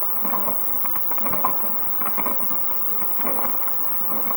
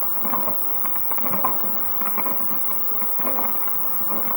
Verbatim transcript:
(no speech)